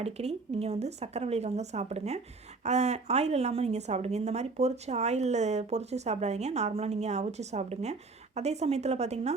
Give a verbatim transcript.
அடிக்கடி நீங்கள் வந்து சக்கரை வள்ளிக்கிழங்கு சாப்பிடுங்க. ஆயில் இல்லாமல் நீங்கள் சாப்பிடுங்க. இந்த மாதிரி பொரிச்சு ஆயிலில் பொரித்து சாப்பிடாதீங்க. நார்மலாக நீங்கள் அவிச்சு சாப்பிடுங்க. அதே சமயத்தில் பார்த்திங்கன்னா